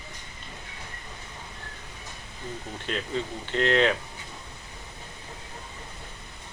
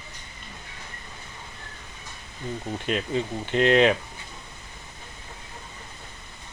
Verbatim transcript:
อึ้งกรุงเทพอึ้งกรุงเทพ